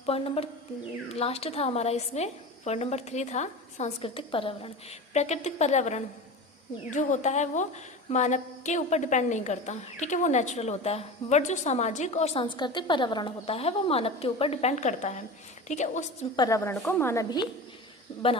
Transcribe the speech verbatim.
Point number last था हमारा इसमें, पॉइंट नंबर थ्री था सांस्कृतिक पर्यावरण। प्राकृतिक पर्यावरण जो होता है वो मानव के ऊपर डिपेंड नहीं करता, ठीक है, वो नेचुरल होता है। बट जो सामाजिक और सांस्कृतिक पर्यावरण होता है वो मानव के ऊपर डिपेंड करता है, ठीक है, उस पर्यावरण को मानव ही बना